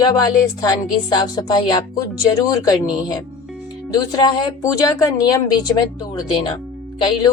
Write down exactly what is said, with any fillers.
पूजा वाले स्थान की साफ सफाई आपको जरूर करनी है। दूसरा है पूजा का नियम बीच में तोड़ देना। कई लोग